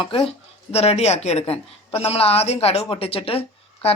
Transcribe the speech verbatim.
നമുക്ക് ഇത് റെഡിയാക്കി എടുക്കാൻ. അപ്പം നമ്മൾ ആദ്യം കടുക് പൊട്ടിച്ചിട്ട്